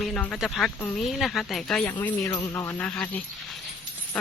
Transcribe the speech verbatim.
พี่น้องก็จะพักตรงนี้นะคะแต่ก็ยังไม่มีโรงนอนนะคะนี่